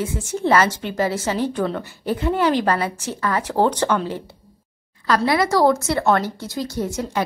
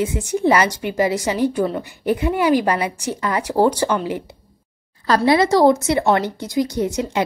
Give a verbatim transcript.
এসেছি লাঞ্চ প্রিপারেশনের জন্য। এখানে আমি বানাচ্ছি আজ ওটস অমলেট। আপনারা তো ওটসের অনেক কিছুই খেয়েছেন।